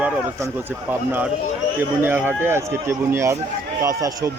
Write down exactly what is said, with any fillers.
অবস্থান করছে পাবনার টেবুনিয়ার হাটে। আজকে টেবুনিয়ার কাঁচা সবজি